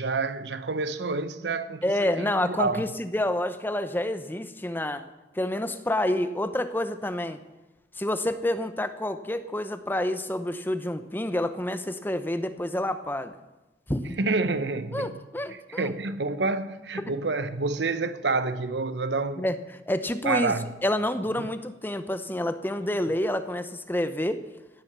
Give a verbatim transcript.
Já, já começou antes da conquista É, não, a ideológica. conquista ideológica ela já existe, na, pelo menos para aí. Outra coisa também, se você perguntar qualquer coisa para aí sobre o Xi Jinping, ela começa a escrever e depois ela apaga. Opa, opa, vou ser executado aqui, vou, vou dar um... É, é tipo Parar. isso, ela não dura muito tempo, assim, ela tem um delay, ela começa a escrever,